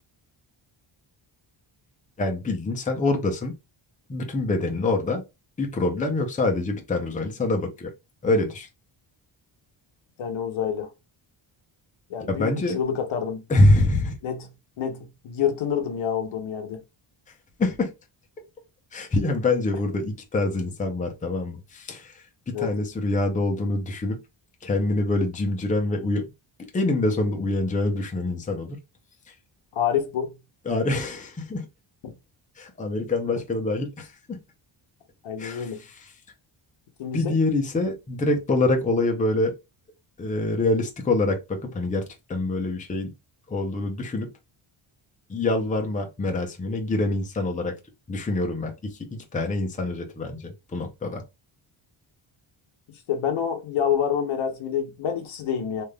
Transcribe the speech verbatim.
Yani bildiğin sen oradasın. Bütün bedenin orada. Bir problem yok. Sadece bir tane uzaylı sana bakıyor. Öyle düşün. Bir tane uzaylı. Ya Ya büyük bir bence çığlık atardım. Net. Net. Yırtınırdım ya olduğum yerde. ya bence burada iki tarz insan var, tamam mı? Bir Evet. tanesi rüyada olduğunu düşünüp kendini böyle cimciren ve uyu eninde sonunda uyanacağını düşünen insan olur. Arif bu. Yani Amerikan başkanı dahil. Aynen öyle. Bir İkincisi diğeri ise direkt olarak olaya böyle e, realistik olarak bakıp hani gerçekten böyle bir şeyin olduğunu düşünüp yalvarma merasimine giren insan olarak düşünüyorum ben. İki, iki tane insan özeti bence bu noktada. işte ben o yalvarma merasiminde ben ikisi deyim ya.